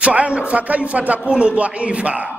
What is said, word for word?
fa kaifa takunu dhaifa,